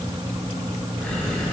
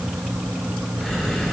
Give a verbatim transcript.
(no speech)